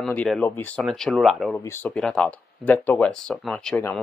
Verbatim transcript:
non dire l'ho visto nel cellulare o l'ho visto piratato. Detto questo, noi ci vediamo